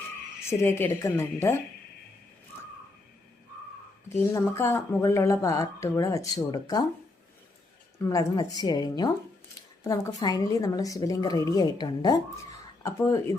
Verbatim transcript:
ശരിയാക്കി എടുക്കുന്നുണ്ട്. ഇനി നമുക്ക് ആ മുകളിലുള്ള പാർട്ട് കൂടെ വെച്ച് കൊടുക്കാം. നമ്മളതും വെച്ച് കഴിഞ്ഞു. അപ്പോൾ നമുക്ക് ഫൈനലി നമ്മൾ ശിവലിംഗം റെഡി ആയിട്ടുണ്ട്. അപ്പോൾ